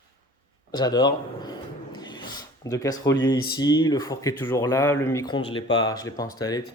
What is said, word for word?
J'adore. Deux casseroliers ici, le four qui est toujours là, le micro-ondes je l'ai pas, je l'ai pas installé.